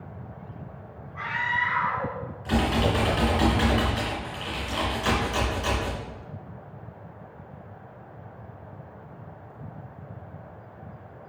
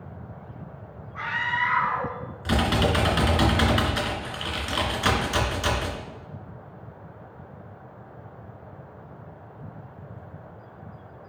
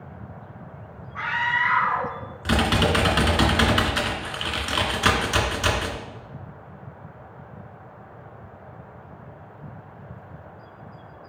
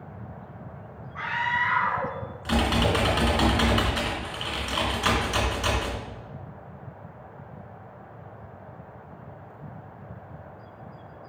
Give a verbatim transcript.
(no speech)